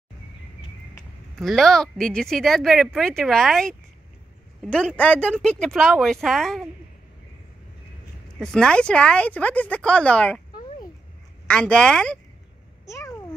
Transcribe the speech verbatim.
Look, did you see that? Very pretty, right? Don't uh, don't pick the flowers, huh? It's nice, right? What is the color? Orange. And then?